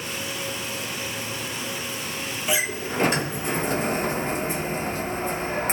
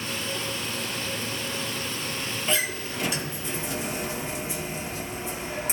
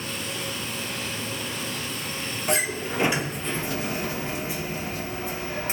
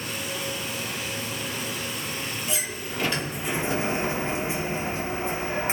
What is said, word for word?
(no speech)